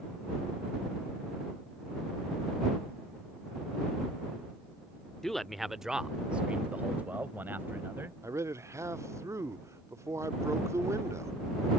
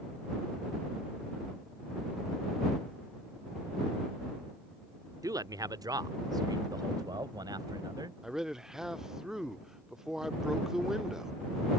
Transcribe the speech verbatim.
Do let me have a drop, screamed the whole twelve, one after another. I read it half through before I broke the window.